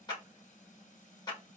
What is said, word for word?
(no speech)